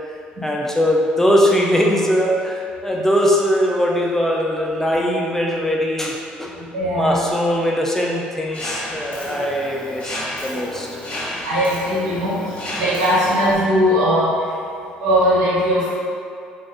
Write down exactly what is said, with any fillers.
And so those feelings, uh, uh, those uh, what do you call naive and very Yeah, masoom, innocent things uh, I miss the most. I agree, you know, like as soon as you uh, uh like your